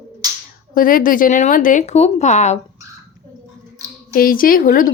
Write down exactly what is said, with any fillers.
ওদের দুজনের মধ্যে খুব ভাব। এই যে হলুদ